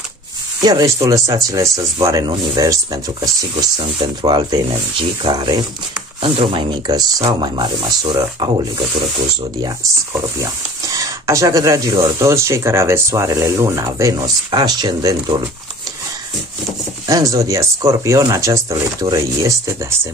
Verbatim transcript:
Iar restul lăsați-le să zboare în univers, pentru că sigur sunt pentru alte energii care, într-o mai mică sau mai mare măsură, au legătură cu zodia Scorpion. Așa că, dragilor, toți cei care aveți soarele, luna, Venus, ascendentul în zodia Scorpion, această lectură este de asemenea